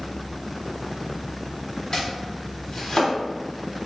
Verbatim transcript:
(no speech)